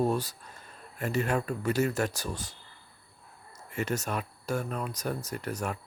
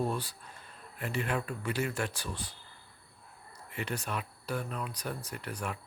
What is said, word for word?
source and you have to believe that source. It is utter nonsense. It is utter